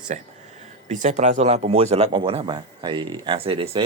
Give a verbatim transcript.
ពិសេស ពិសេសប្រើ solar six ស្លឹកបងប្អូនណាបាទហើយ a c d c